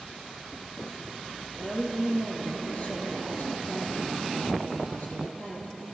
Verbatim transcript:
Early in the morning, Sherlock found himself on a mountain of panic.